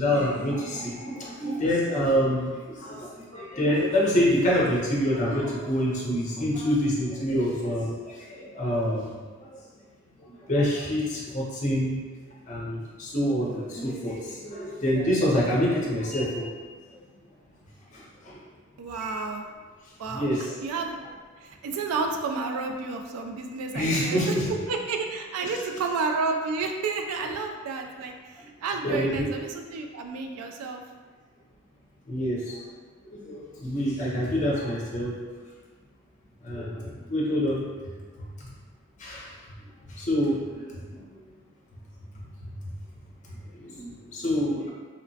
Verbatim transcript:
That's good to see. Then um, then let me say the kind of interior that I'm going to go into is into this interior of uh, uh, bed sheets, cotton, and so on and so forth. Then this ones I can make it myself. Oh. Wow. Wow. Yes. You have it seems I want to come and rob you of some business ideas. I need to come and rob you. I love that. Like that's very nice. I mean something you can make yourself. Yes. Yes, I can do that myself. Uh, wait, hold on. So, so